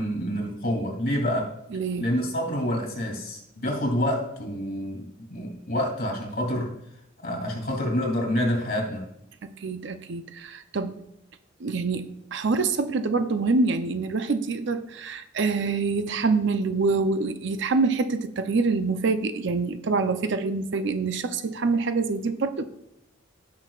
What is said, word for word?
من القوة. ليه بقى؟ ليه؟ لأن الصبر هو الأساس، بياخد وقت و- ووقت عشان خاطر عشان خاطر نقدر نعدل حياتنا. أكيد أكيد. طب يعني حوار الصبر ده برضو مهم، يعني إن الواحد يقدر آه، يتحمل و- ويتحمل حتة التغيير المفاجئ. يعني طبعا لو في تغيير مفاجئ، إن الشخص يتحمل حاجة زي دي برضو